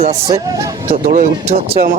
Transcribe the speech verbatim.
যাচ্ছে, তো দৌড়ে উঠতে হচ্ছে আমার।